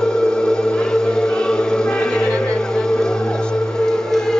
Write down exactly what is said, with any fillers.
(no speech)